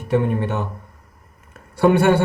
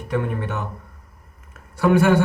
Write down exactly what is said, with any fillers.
때문입니다. 삼 세